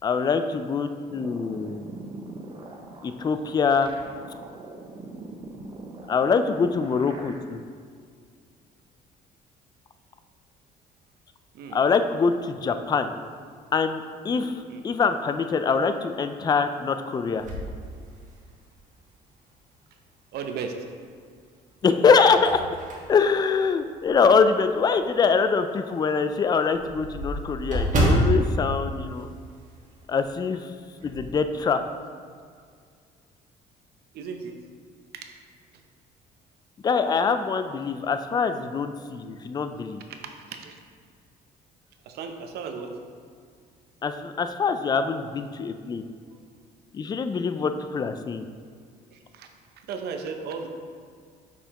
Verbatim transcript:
I would like to go to Ethiopia. I would like to go to Morocco too. I would like to go to Japan. And if if I'm permitted, I would like to enter North Korea. All the best. You know, all the best. Why is it that a lot of people, when I say I would like to go to North Korea, it always sound, you know, as if it's a death trap? Isn't it? Guy, I have one belief. As far as you don't see, you should not believe. As long as, long as what? As, as far as you haven't been to a place, you shouldn't believe what people are saying. That's why I said all.